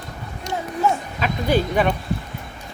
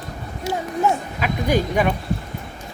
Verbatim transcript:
আটটা যাই দাঁড়াও।